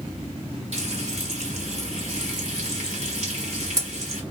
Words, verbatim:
(no speech)